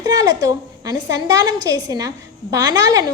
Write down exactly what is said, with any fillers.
మంత్రాలతో అనుసంధానం చేసిన బాణాలను